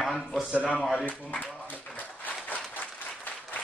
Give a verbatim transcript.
والسلام عليكم ورحمة الله.